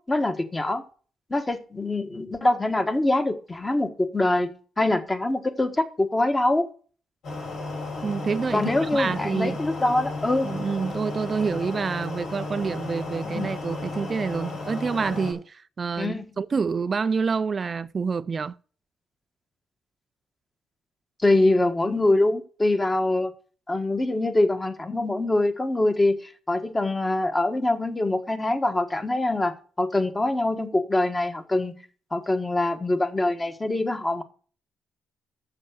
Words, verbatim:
Nó là việc nhỏ, nó sẽ nó đâu thể nào đánh giá được cả một cuộc đời hay là cả một cái tư cách của cô ấy đâu. Ừm, thế rồi Và thế nếu nhưng như mà bạn lấy thì cái lúc đó đó ừ. ừm, ừm, tôi tôi tôi hiểu ý bà về quan quan điểm về về cái này rồi, cái chi tiết này rồi. Ơ, theo bà thì ờ, Ừm, sống thử bao nhiêu lâu là phù hợp nhỉ? tùy vào mỗi người luôn, tùy vào ờ, ví dụ như tùy vào hoàn cảnh của mỗi người. Có người thì họ chỉ cần ờ, ở với nhau khoảng chừng một hai tháng và họ cảm thấy rằng là họ cần có nhau trong cuộc đời này, họ cần họ cần là người bạn đời này sẽ đi với họ